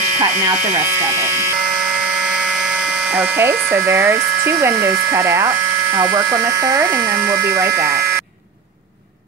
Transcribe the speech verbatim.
cutting out the rest of it. Okay, so there's two windows cut out. I'll work on the third and then we'll be right back.